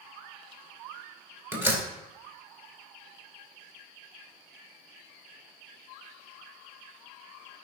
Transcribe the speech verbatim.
(no speech)